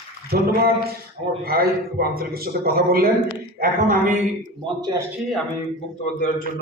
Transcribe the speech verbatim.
ধন্যবাদ আমার ভাই, খুব আন্তরিকের সাথে কথা বললেন। এখন আমি মঞ্চে আসছি, আমি বক্তব্য দেওয়ার জন্য